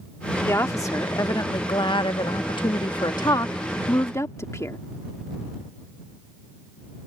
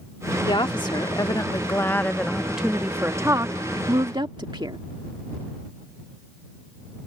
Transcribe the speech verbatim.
The officer, evidently glad of an opportunity for a talk, moved up to Pierre.